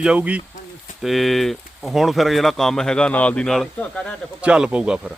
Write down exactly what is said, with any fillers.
ਜਾਊਗੀ ਤੇ ਹੁਣ ਫਿਰ ਜਿਹੜਾ ਕੰਮ ਹੈਗਾ ਨਾਲ ਦੀ ਨਾਲ ਚੱਲ ਪਊਗਾ ਫਿਰ।